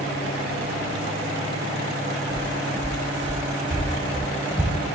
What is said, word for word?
(no speech)